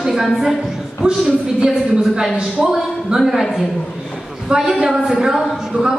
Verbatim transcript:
Концерт Пушкинской детской музыкальной школы номер один. В фойе для вас играл духовой